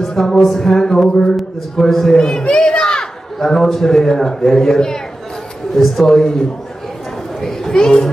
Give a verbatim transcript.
Estamos hangover después de la noche de, de ayer. Estoy